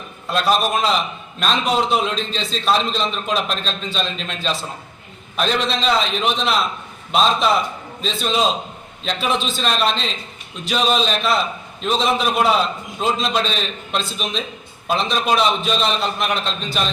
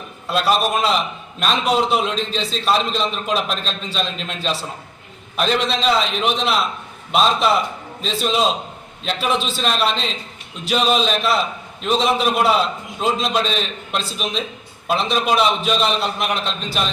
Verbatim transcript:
అలా కాకుండా man పవర్తో loading చేసి కార్మికులందరూ కూడా పని కల్పించాలని డిమాండ్ చేస్తున్నాం. అదేవిధంగా ఈ రోజున భారతదేశంలో ఎక్కడ చూసినా కానీ ఉద్యోగాలు లేక యువకులందరూ కూడా రోడ్డున పడే పరిస్థితి ఉంది. వాళ్ళందరూ కూడా ఉద్యోగాల కల్పన కూడా కల్పించాలి.